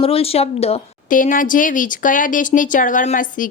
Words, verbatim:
અમરૂલ શબ્દ તેના જેવી જ કયા દેશની ચળવળમાં શ્રી